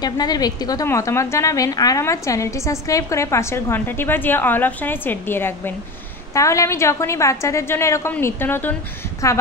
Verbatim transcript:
আপনাদের ব্যক্তিগত মতামত জানাবেন আর আমার চ্যানেলটি সাবস্ক্রাইব করে পাশের ঘন্টাটি বাজিয়ে অল অপশানে সেট দিয়ে রাখবেন। তাহলে আমি যখনই বাচ্চাদের জন্য এরকম নিত্য নতুন খাবার